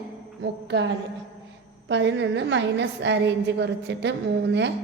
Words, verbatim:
മുക്കാൽ. അപ്പം അതിൽ നിന്ന് മൈനസ് അര ഇഞ്ച് കുറച്ചിട്ട് മൂന്ന്